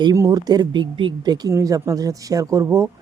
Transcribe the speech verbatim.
এই মুহূর্তের big big breaking news আপনাদের সাথে শেয়ার করব।